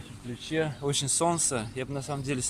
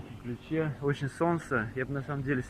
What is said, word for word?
ключе. Очень солнце. Я бы на самом деле